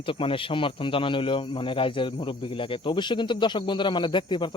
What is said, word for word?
কিন্তু মানে সমর্থন জানানো হলো মানে রাইজের মুরব্বীগুলাকে। তো অবশ্যই কিন্তু দর্শক বন্ধুরা মানে দেখতেই পারতেন